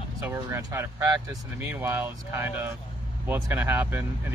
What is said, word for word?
So what we're going to try to practice in the meanwhile is kind of what's going to happen in